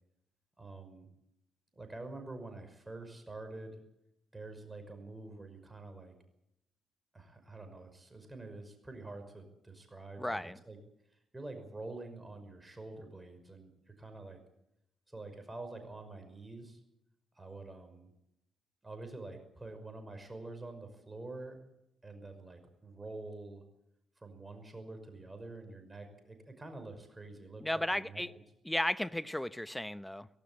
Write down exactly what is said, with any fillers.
Um, like I remember when I first started, there's like a move where you kind of like I don't know, it's it's gonna it's pretty hard to describe, but Right. it's like you're like rolling on your shoulder blades and you're kind of like so like if I was like on my knees, I would um obviously like put one of my shoulders on the floor and then like roll from one shoulder to the other and your neck it, it kind of looks crazy. It looks No, like but I your c neck I is yeah, I can picture what you're saying, though.